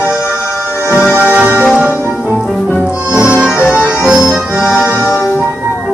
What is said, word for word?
(no speech)